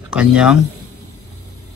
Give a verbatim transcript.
kanyang